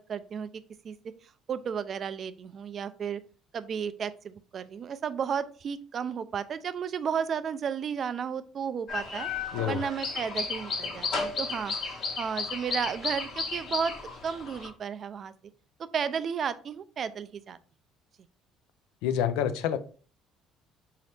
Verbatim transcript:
करती हूँ कि किसी से फ़ोटो वग़ैरह ले रही हूँ या फिर कभी टैक्सी बुक कर रही हूँ। ऐसा बहुत ही कम हो पाता है, जब मुझे बहुत ज़्यादा जल्दी जाना हो तो हो पाता है, वरना मैं ओह! पैदल ही निकल जाती हूँ। तो हाँ, अ, जो मेरा घर क्योंकि बहुत कम दूरी पर है वहाँ से, तो पैदल ही आती हूँ, पैदल ही जाती हूँ। जी। ये जानकर अच्छा लगा